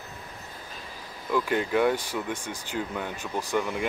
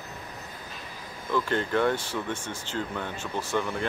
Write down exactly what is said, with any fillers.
Okay guys, so this is Tubeman triple seven again.